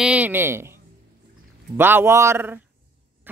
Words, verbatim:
Ini nih bawor